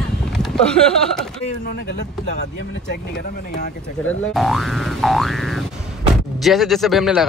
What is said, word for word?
इन्होंने गलत लगा दिया, मैंने चेक नहीं करा, मैंने यहाँ के चेक गलत लगा। जैसे जैसे भी हमने लगा